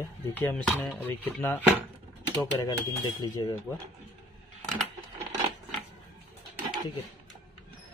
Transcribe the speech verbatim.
देखिए हम इसमें अभी कितना शो करेगा रीडिंग देख लीजिएगा एक बार, ठीक है।